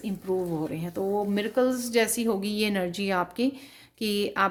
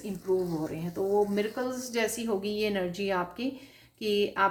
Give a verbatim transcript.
Improve हो रहे हैं। तो मिरेकल्स जैसी होगी ये एनर्जी आपकी कि आप